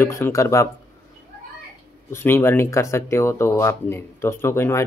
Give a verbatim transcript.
सुनकर आप उसमें ही अर्निंग कर सकते हो। तो आपने दोस्तों को इनवाइट